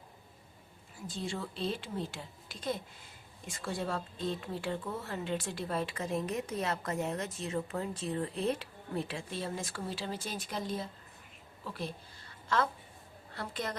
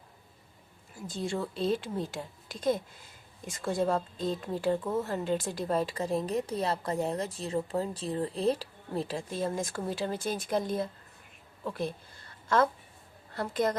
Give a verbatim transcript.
Zero eight metre. ठीक है, इसको जब आप एट मीटर को हंड्रेड से डिवाइड करेंगे तो ये आपका जाएगा zero point zero eight metre. तो ये हमने इसको मीटर में चेंज कर लिया। ओके, अब हम क्या